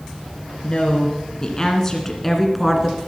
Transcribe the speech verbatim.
know the answer to every part of the